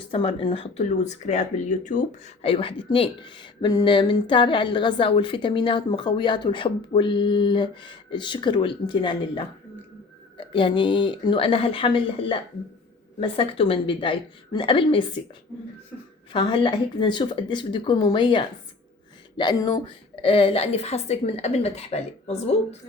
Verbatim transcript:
استمر انه نحط له ذكريات باليوتيوب. هاي واحد اثنين من بنتابع الغذاء والفيتامينات والمقويات والحب والشكر والامتنان لله. يعني انه انا هالحمل هلا مسكته من بداية من قبل ما يصير، فهلا هيك بدنا نشوف قديش بده يكون مميز، لانه آه لاني فحصتك من قبل ما تحبلي. مزبوط.